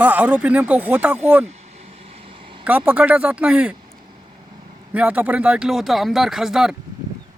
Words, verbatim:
हा आरोपी नेमका होता कोण, का पकडला जात नाही? मी आतापर्यंत ऐकलं होतं आमदार खासदार